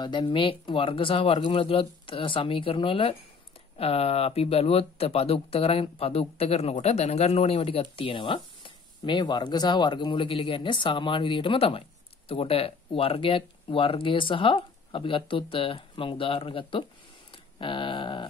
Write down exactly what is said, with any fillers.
දැන් මේ වර්ග සහ වර්ගමූල ඇතුළත් සමීකරණ වල අපි බැලුවොත් පද උක්ත කරගෙන පද උක්ත කරනකොට දැනගන්න ඕනේ ඒවා ටිකක් තියෙනවා. මේ වර්ග සහ වර්ගමූල කියලා කියන්නේ සාමාන්‍ය විදිහටම තමයි. එතකොට වර්ගයක් වර්ගය සහ අපි ගත්තොත් මම උදාහරණ ගත්තොත්